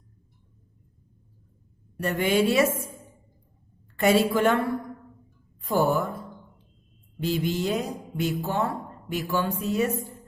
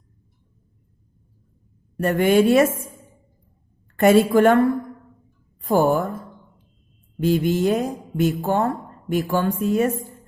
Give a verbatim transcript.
The various curriculum for B B A, B Com, B Com C S,